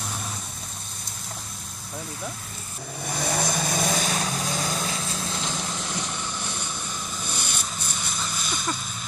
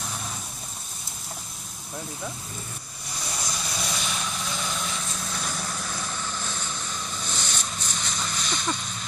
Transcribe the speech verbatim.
Kaya dito?